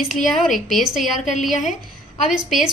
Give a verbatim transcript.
Paste लिया है और एक पेस्ट तैयार कर लिया है। अब इस पेस्ट